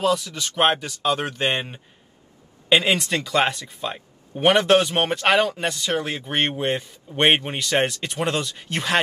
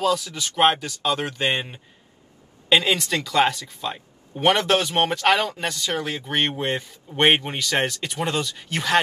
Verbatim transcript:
else to describe this other than an instant classic fight. One of those moments, I don't necessarily agree with Wade when he says it's one of those you had